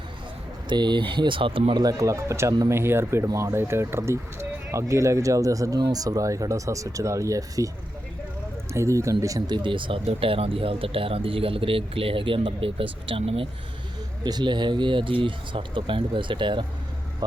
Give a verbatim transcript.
ਤੇ ਇਹ ਸੱਤ ਮਾਡਲ ਇੱਕ ਲੱਖ ਪਚਾਨਵੇਂ ਹਜ਼ਾਰ ਰੁਪਏ ਡਿਮਾਂਡ ਹੈ ਟਰੈਕਟਰ ਦੀ। ਅੱਗੇ ਲੈ ਕੇ ਚੱਲਦੇ ਸੱਜਣੋਂ ਸਵਰਾਜ ਖੜਾ ਸੱਤ ਸੌ ਚੁਤਾਲੀ ਐਫ ਈ। ਇਹਦੀ ਵੀ ਕੰਡੀਸ਼ਨ ਤੁਸੀਂ ਦੇਖ ਸਕਦੇ ਹੋ। ਟਾਇਰਾਂ ਦੀ ਹਾਲਤ, ਟਾਇਰਾਂ ਦੀ ਜੇ ਗੱਲ ਕਰੀਏ ਅਗਲੇ ਹੈਗੇ ਆ ਨੱਬੇ ਪੈਸੇ ਪਚਾਨਵੇਂ, ਪਿਛਲੇ ਹੈਗੇ ਆ ਜੀ ਸੱਠ ਤੋਂ ਪੈਂਹਠ ਪੈਸੇ ਟਾਇਰ।